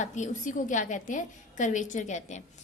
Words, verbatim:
आती है, उसी को क्या कहते हैं, कर्वेचर कहते हैं।